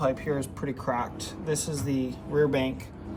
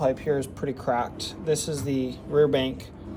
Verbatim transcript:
pipe here is pretty cracked. This is the rear bank